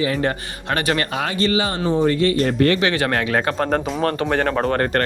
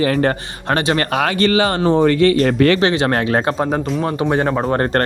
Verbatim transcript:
And ಹಣ ಜಮೆ ಆಗಿಲ್ಲ ಅನ್ನುವರಿಗೆ ಬೇಗ ಬೇಗ ಜಮೆ ಆಗಲಿ. ಯಾಕಪ್ಪ ಅಂತಂದ್ರೆ ತುಂಬ ತುಂಬ ಜನ ಬಡವರ ಇರ್ತಾರೆ,